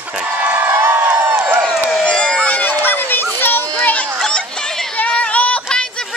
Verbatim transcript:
Thanks.